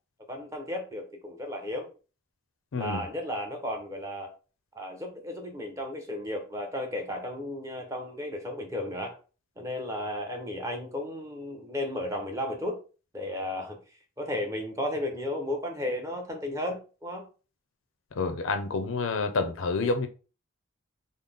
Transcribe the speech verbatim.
vẫn thân thiết được thì cũng rất là hiếm. Ừ. Mà nhất là nó còn gọi là à, giúp giúp ích mình trong cái sự nghiệp và trong kể cả trong trong cái đời sống bình thường nữa. Cho nên là em nghĩ anh cũng nên mở rộng mình ra một chút để à, có thể mình có thêm được nhiều mối quan hệ nó thân tình hơn, đúng không? Ừ, anh cũng ờ, từng thử giống như